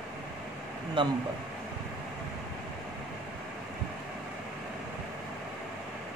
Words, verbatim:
number.